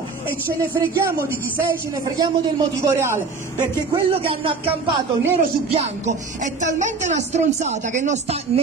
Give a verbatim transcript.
E ce ne freghiamo di chi sei, ce ne freghiamo del motivo reale, perché quello che hanno accampato nero su bianco è talmente una stronzata che non sta